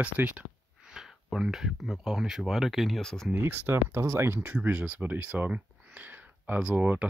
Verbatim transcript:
befestigt. Und wir brauchen nicht viel weitergehen. Hier ist das nächste. Das ist eigentlich ein typisches, würde ich sagen. Also das